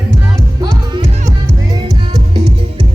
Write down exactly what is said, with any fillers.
(no speech)